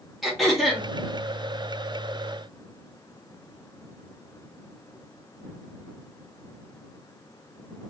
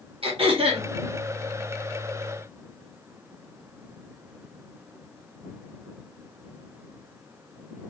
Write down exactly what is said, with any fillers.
(no speech)